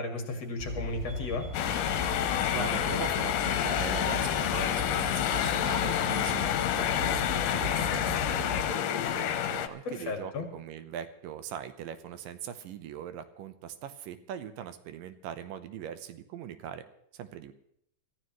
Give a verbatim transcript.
questa fiducia comunicativa. Anche dei giochi come il vecchio, sai, telefono senza fili o il racconto a staffetta aiutano a sperimentare modi diversi di comunicare sempre di più.